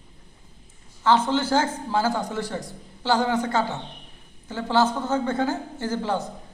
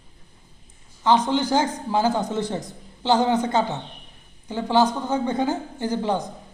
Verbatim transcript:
আটচল্লিশ x minus আটচল্লিশ x প্লাসে মাইনাসে কাটা, তাহলে প্লাস কত থাকবে এখানে, এই যে প্লাস